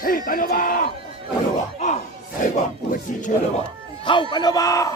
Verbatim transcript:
嘿，干了吧！干了吧！啊，采访国际去了吧？好，干了吧！